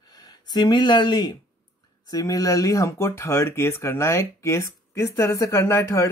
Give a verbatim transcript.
Similarly similarly हमको third case करना है। केस किस तरह से करना है थर्ड